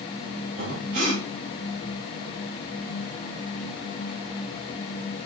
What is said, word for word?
(no speech)